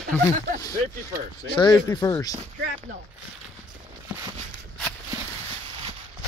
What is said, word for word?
Safety first. Safety, Safety first. Shrapnel.